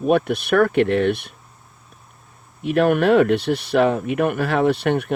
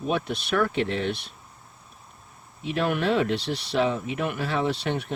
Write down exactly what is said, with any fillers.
what the circuit is, you don't know. Does this, uh, you don't know how this thing's going